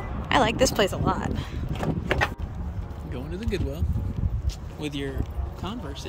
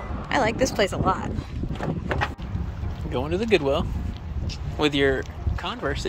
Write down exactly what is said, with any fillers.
I like this place a lot. Going to the Goodwill with your Converse.